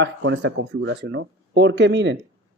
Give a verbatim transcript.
con esta configuración, ¿no? Porque miren,